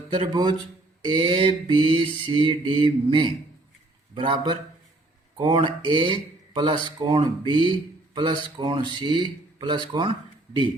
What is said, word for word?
चतुर्भुज A B C D में बराबर कोण ए प्लस कोण बी प्लस कोण सी प्लस कोण डी